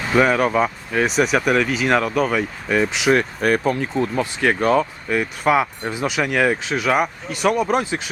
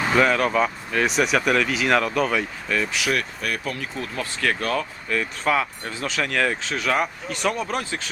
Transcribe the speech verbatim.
Plenerowa sesja telewizji narodowej przy pomniku Dmowskiego. Trwa wznoszenie krzyża i są obrońcy krzyża.